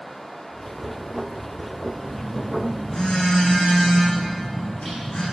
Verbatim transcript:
(no speech)